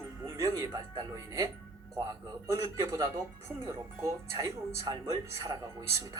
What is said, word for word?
문명의 발달로 인해 과거 어느 때보다도 풍요롭고 자유로운 삶을 살아가고 있습니다.